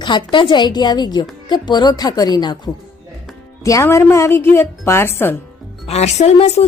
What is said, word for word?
ખાતા જ આઈડિયા આવી ગયો કે પરોઠા કરી નાખું. ત્યાં વારમાં આવી ગયું એક પાર્સલ. પાર્સલમાં શું